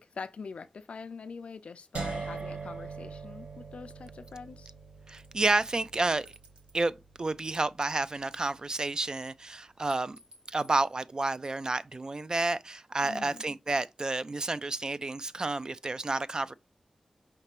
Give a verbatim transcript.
that can be rectified in any way just by having a conversation with those types of friends? Yeah, I think uh, it would be helped by having a conversation um, about like why they're not doing that. I, I Mhm. think that the misunderstandings come if there's not a conversation